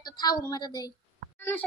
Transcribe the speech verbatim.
একটা থাউর মেরে দেই।